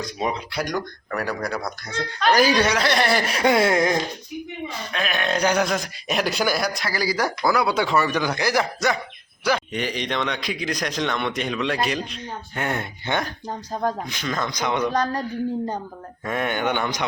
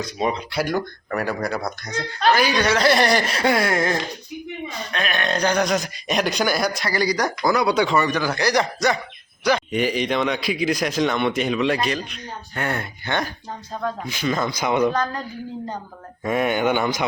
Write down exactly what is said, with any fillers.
কৈছে মই ভাত খাই দিলোঁ আৰু এটা বঢ়িয়াকৈ ভাত খাই আছে এই যা যা যা এহেঁত দেখিছেনে এহেঁত ছাগলীকেইটা অনবৰতে ঘৰৰ ভিতৰতে থাকে এই যা যা যা এই এইটা মানে খিৰিকী চাইছিল নামতি আহিল বোলে গেল হে হা নাম চাব নাম চাব হে এটা নাম চাব